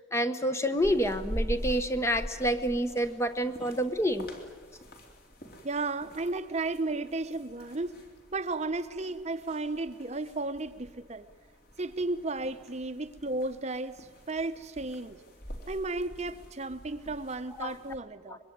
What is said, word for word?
And social media, meditation acts like a reset button for the brain. Yeah, and I tried meditation once, but honestly, I find it I found it difficult. Sitting quietly with closed eyes felt strange. My mind kept jumping from one thought to another.